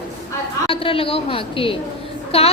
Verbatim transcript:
ಮಾತ್ರ लगाओ हाँ के